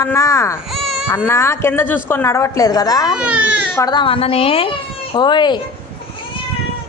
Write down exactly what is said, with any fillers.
అన్నా అన్న కింద చూసుకొని నడవట్లేదు కదా, కొడదాం అన్నని. ఓయ్